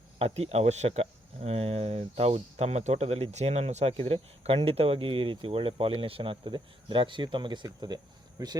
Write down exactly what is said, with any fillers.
ಅತಿ ಅವಶ್ಯಕ. ತಾವು ತಮ್ಮ ತೋಟದಲ್ಲಿ ಜೇನನ್ನು ಸಾಕಿದರೆ ಖಂಡಿತವಾಗಿಯೂ ಈ ರೀತಿ ಒಳ್ಳೆ ಪಾಲಿನೇಷನ್ ಆಗ್ತದೆ, ದ್ರಾಕ್ಷಿಯು ತಮಗೆ ಸಿಗ್ತದೆ. ವಿಶೇಷ